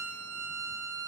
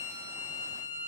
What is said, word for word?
(no speech)